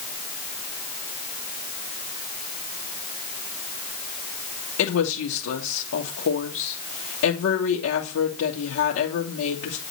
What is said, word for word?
It was useless, of course. Every effort that he had ever made to